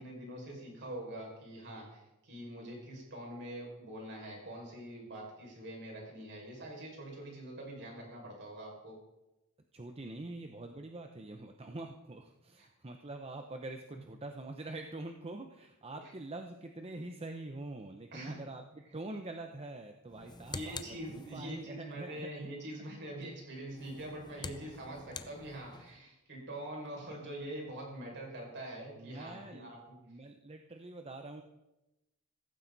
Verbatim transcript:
इतने दिनों से सीखा होगा कि हाँ, कि मुझे किस टोन में बोलना है, कौन-सी बात किस वे में रखनी है, ये सारी चीज़ छोटी-छोटी चीज़ों का भी ध्यान रखना पड़ता होगा आपको। छोटी नहीं है, ये बहुत बड़ी बात है, ये मैं बताऊँ आपको। मतलब आप अगर इसको छोटा समझ रहे हैं टोन को, आपके लफ्ज़ कितने ही सही हों, लेकिन अगर आपकी टोन गलत है, तो भाई साहब ये आप बच चीज़ नहीं ये चीज़ मैंने पाएँगे। ये चीज़ मैंने अभी एक्सपीरियंस नहीं किया बट मैं ये चीज़ समझ सकता हूँ कि हाँ, कि टोन और जो ये बहुत मैटर करता है कि हाँ, मैं कि आप मैं लिटरली बता रहा हूँ